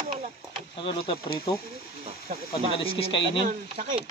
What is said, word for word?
Saka luto prito. Pati kaliskis kainin. Sakit.